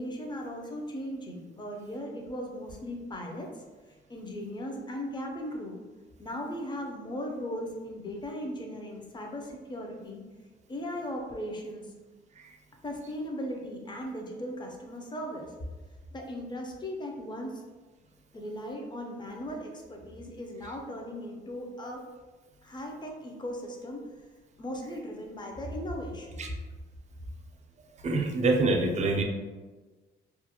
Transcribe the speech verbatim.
Aviation are also changing. Earlier, it was mostly pilots, engineers, and cabin crew. Now we have more roles in data engineering, cybersecurity, A I operations, sustainability, and digital customer service. The industry that once relied on manual expertise is now turning into a high tech ecosystem, mostly driven by the innovation. Definitely, today